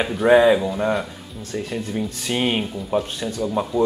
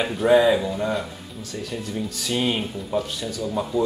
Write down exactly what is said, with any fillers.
Snapdragon, né? Um seiscentos e vinte e cinco, um quatrocentos alguma coisa.